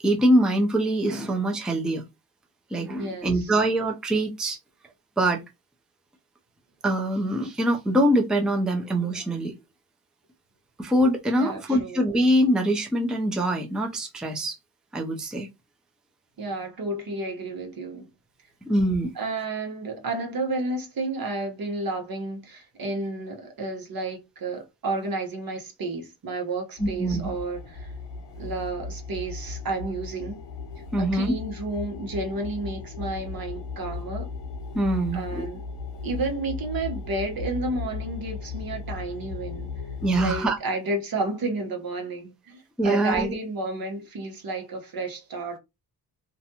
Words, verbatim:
Eating mindfully is so much healthier. Like, enjoy Yes. your treats, but um, you know, don't depend on them emotionally. Food, you know, Yeah, food true. should be nourishment and joy, not stress, I would say. Yeah, totally agree with you. Mm. And another wellness thing I've been loving in is like uh, organizing my space, my workspace Mm. or the space I'm using. A Mm-hmm. clean room genuinely makes my mind calmer, Mm. and even making my bed in the morning gives me a tiny win. Yeah, Like I did something in the morning. A yeah, tidy environment feels like a fresh start.